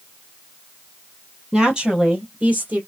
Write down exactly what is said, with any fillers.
Naturally, these